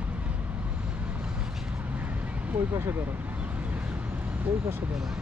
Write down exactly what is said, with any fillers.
ওই পাশে দাঁড়া, ওই পাশে দাঁড়া।